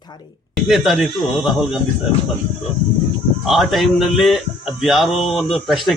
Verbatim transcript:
ಎಂಟನೇ ತಾರೀಕು ರಾಹುಲ್ ಗಾಂಧಿ ಸಾಹೇಬ್ ಬಂದಿದ್ರು. ಆ ಟೈಮ್ನಲ್ಲಿ ಅದ್ಯಾರೋ ಒಂದು ಪ್ರಶ್ನೆ